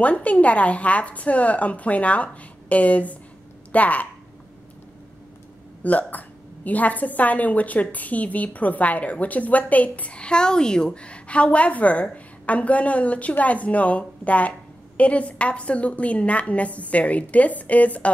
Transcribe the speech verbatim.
One thing that I have to um, point out is that, look, you have to sign in with your T V provider, which is what they tell you. However, I'm gonna let you guys know that it is absolutely not necessary. This is a